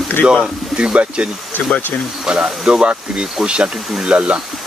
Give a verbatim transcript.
donc Tribacheni. Tribacheni. Voilà, do ba créer ko chantu du lala.